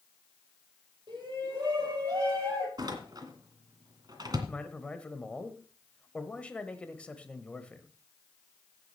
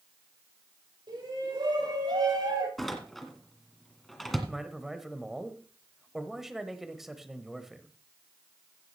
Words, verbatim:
Mind to provide for them all? Or why should I make an exception in your favor?